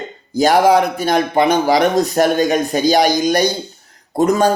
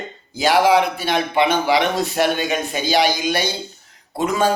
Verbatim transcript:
வியாபாரத்தினால் பணம் வரவு செலவுகள் சரியாயில்லை, குடும்ப